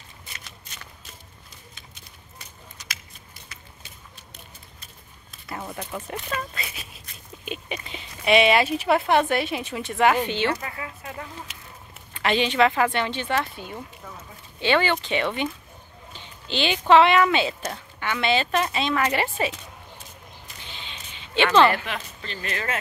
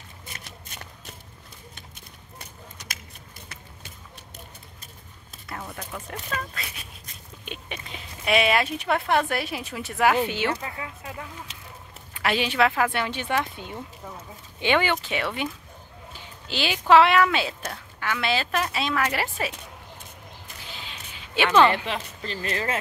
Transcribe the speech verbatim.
A outra concentrada. É, a gente vai fazer, gente, um desafio. A gente vai fazer um desafio. Eu e o Kelvin. E qual é a meta? A meta é emagrecer. E a bom, meta primeiro é